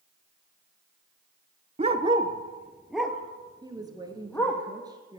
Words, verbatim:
He was waiting for the coach.